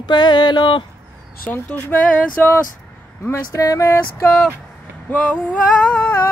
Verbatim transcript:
Pelo, son tus besos, me estremezco. Wow, wow.